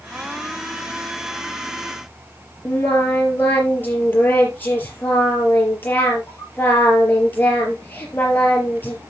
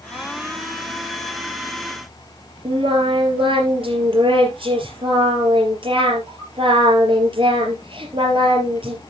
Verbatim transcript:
My London Bridge is falling down, falling down. My London